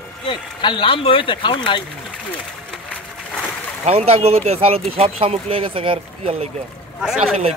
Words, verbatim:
খালি লাম্ব হয়েছে খাউন নাই খাউন থাকবো সব শামুক লেগে গেছে আর কি আর লাগে আসে